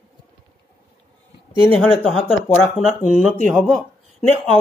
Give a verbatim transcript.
তেনেহ'লে তহঁতৰ পঢ়া শুনাৰ উন্নতি হ'ব নে